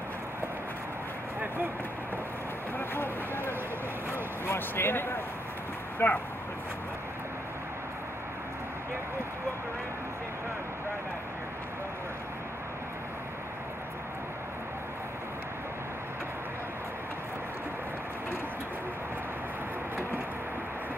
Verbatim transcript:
You want to stand it? No. Can't pull two up the ramp at the same time. Try that here. It won't work.